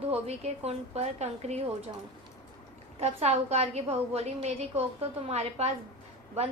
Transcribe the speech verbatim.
धोबी के कुंड पर कंकरी हो जाऊं। तब साहूकार की बहू बोली, मेरी कोख तो तुम्हारे पास बंद